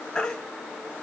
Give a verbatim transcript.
(no speech)